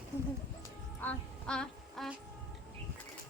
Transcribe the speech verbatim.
আয় আয় আয়